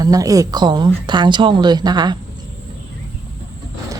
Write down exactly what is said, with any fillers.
นางเอกของทางช่องเลยนะคะ